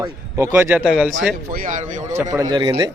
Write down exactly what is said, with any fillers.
ఒక్కో జత కలిసి చెప్పడం జరిగింది.